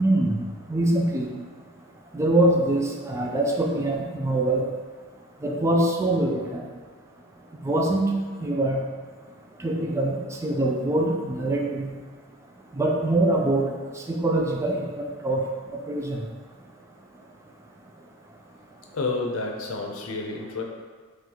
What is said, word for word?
Hmm. Recently, there was this uh, dystopian novel that was so well written. It wasn't your typical see the world narrative, but more about psychological impact of oppression. Oh, that sounds really interesting.